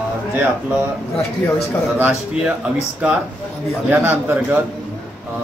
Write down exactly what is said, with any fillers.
जे आपलं राष्ट्रीय आविष्कार राष्ट्रीय आविष्कार अभियानाअंतर्गत